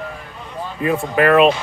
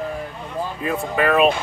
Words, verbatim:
Beautiful barrel.